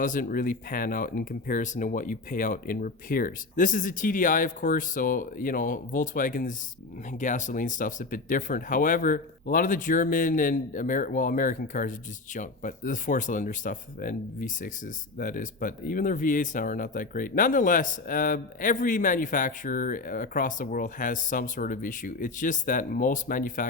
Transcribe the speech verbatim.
doesn't really pan out in comparison to what you pay out in repairs. This is a T D I, of course, so, you know, Volkswagen's gasoline stuff's a bit different. However, a lot of the German and Amer- well, American cars are just junk, but the four-cylinder stuff and V sixes, that is. But even their V eights now are not that great. Nonetheless, uh, every manufacturer across the world has some sort of issue. It's just that most manufacturers